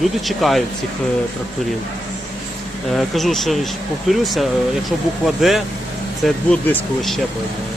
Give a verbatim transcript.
Люди чекають цих тракторів. Кажу, що повторюся, якщо буква Д, це дводискове щеплення.